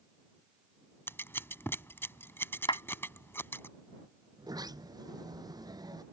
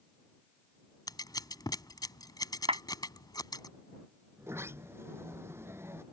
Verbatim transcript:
(no speech)